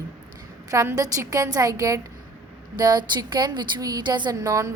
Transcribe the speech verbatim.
From the chickens I get the chicken which we eat as a non